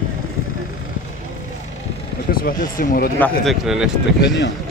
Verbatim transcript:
كسبة تسمو رديك نحتك لنشتك هنيا